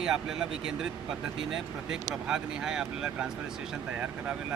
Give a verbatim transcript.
आपल्याला विकेंद्रित पद्धतीने प्रत्येक प्रभागनिहाय आपल्याला ट्रान्सफर स्टेशन तयार करावे लागेल।